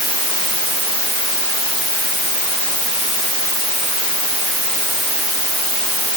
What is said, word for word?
(no speech)